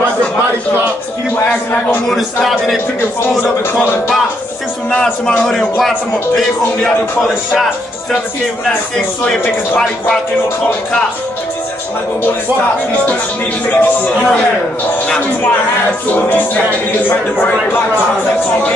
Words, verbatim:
I said body shop. People acting like I want to stop, and they picking phones up and calling bots. six two nine to my hood and watch. I'm a big homie, I've been calling shots. seventeen from that six, so you make his body rock, ain't no calling cops. I'm like, well, stop. These special niggas make it. Now we want to have two of these niggas like the right block.